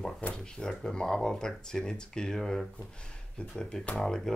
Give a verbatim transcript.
Bachař ještě takhle mával tak cynicky, že, jako, že to je pěkná legrace.